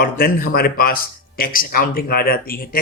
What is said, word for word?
और देन हमारे पास tax accounting आ जाती है।